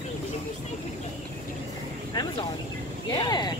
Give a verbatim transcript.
Amazon. Yeah.